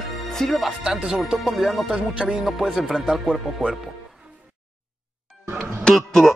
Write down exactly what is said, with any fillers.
sirve bastante, sobre todo cuando ya no traes mucha vida y no puedes enfrentar cuerpo a cuerpo. Tetra